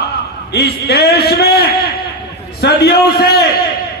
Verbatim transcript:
इस देश में सदियों से